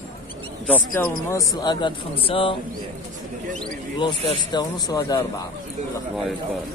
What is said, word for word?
ستة ونص الأقعد خمسة، بلوستر ستة ونص وهذا أربعة. الله يبارك.